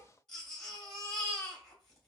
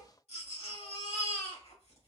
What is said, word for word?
(no speech)